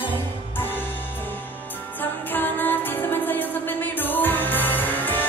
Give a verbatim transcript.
ทำขนาดนี้ทำไมเธอยังทำเป็นไม่รู้